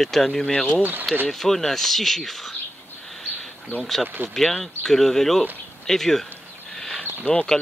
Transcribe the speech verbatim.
C'est un numéro de téléphone à six chiffres. Donc ça prouve bien que le vélo est vieux. Donc